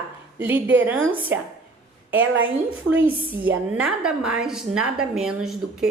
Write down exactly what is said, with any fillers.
liderança, ela influencia nada mais, nada menos do que